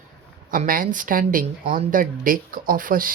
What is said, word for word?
A man standing on the deck of a